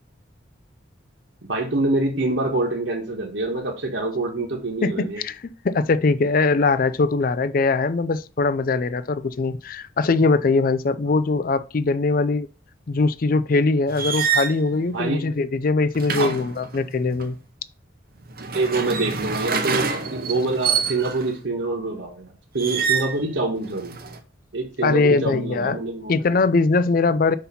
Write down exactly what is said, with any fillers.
भाई तुमने मेरी तीन बार कोल्ड ड्रिंक कैंसिल कर दी और मैं कब से कह रहा हूँ कोल्ड ड्रिंक तो पीनी ही है। अच्छा ठीक है, ला रहा है छोटू, ला रहा है, गया है, मैं बस थोड़ा मजा ले रहा था और कुछ नहीं। अच्छा ये बताइए भाई साहब, वो जो आपकी गन्ने वाली जूस की जो ठेली है, अगर वो खाली हो गई हो तो भाई मुझे दे दीजिए, मैं इसी में जोड़ आप लूंगा अपने ठेले में। एक वो मैं देख लूंगा यार, तुम्हें वो वाला सिंगापुरी स्प्रिंग रोल बताओ यार, सिंग- सिंगापुरी चाउमीन सॉरी, एक अरे सिंगापुरी चाउमीन भैया, बताओ उन्हें वो। इतना बिजनेस मेरा बढ़